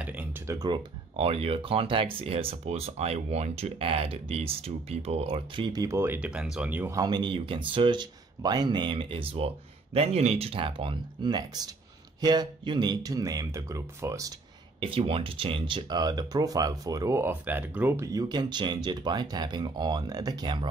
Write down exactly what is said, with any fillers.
into the group, or your contacts here. Suppose I want to add these two people or three people, it depends on you how many you can search by name as well. Then you need to tap on next. Here you need to name the group first. If you want to change uh, the profile photo of that group, you can change it by tapping on the camera